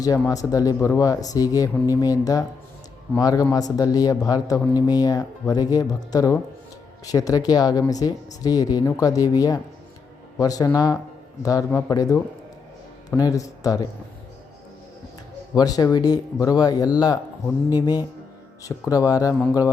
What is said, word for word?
ದ್ವಿಜ ಮಾಸದಲ್ಲಿ ಬರುವ ಸೀಗೆ ಹುಣ್ಣಿಮೆಯಿಂದ ಮಾರ್ಗ ಮಾಸದಲ್ಲಿಯ ಭಾರತ ಹುಣ್ಣಿಮೆಯವರೆಗೆ ಭಕ್ತರು ಕ್ಷೇತ್ರಕ್ಕೆ ಆಗಮಿಸಿ ಶ್ರೀ ರೇಣುಕಾದೇವಿಯ ವರ್ಷಾನುದಾನ ಪಡೆದು ಪುನರುತ್ತಾರೆ. ವರ್ಷವಿಡೀ ಬರುವ ಎಲ್ಲ ಹುಣ್ಣಿಮೆ ಶುಕ್ರವಾರ, ಮಂಗಳವಾರ